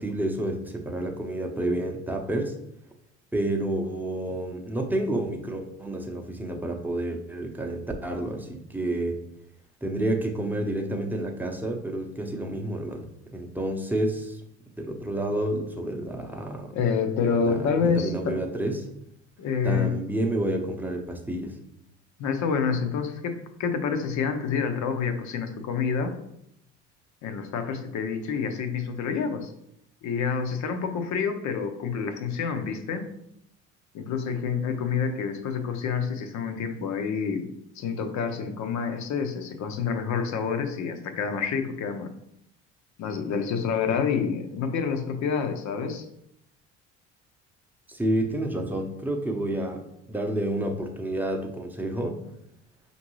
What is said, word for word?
eso de separar la comida previa en tuppers, pero no tengo microondas en la oficina para poder calentarlo, así que tendría que comer directamente en la casa, pero es casi lo mismo, hermano. Entonces, del otro lado, sobre la, Eh, pero la tal vez, vitamina omega tres, eh, también me voy a comprar en pastillas. está bueno eso. Entonces, ¿qué, qué te parece si antes de ir al trabajo ya cocinas tu comida en los tuppers que te he dicho y así mismo te lo llevas? Y ya, o sea, estará un poco frío, pero cumple la función, ¿viste? Incluso hay, gen- hay comida que después de cocinarse, si está un tiempo ahí sin tocar, sin comerse, se, se concentran mejor los sabores y hasta queda más rico, queda más, más delicioso la verdad y no pierde las propiedades, ¿sabes? Sí, tienes razón. Creo que voy a darle una oportunidad a tu consejo.